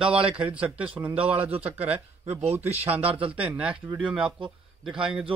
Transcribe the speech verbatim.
वाले खरीद सकते हैं। सुनंदा वाला जो चक्कर है वो बहुत ही शानदार चलते हैं। नेक्स्ट वीडियो में आपको दिखाएंगे जो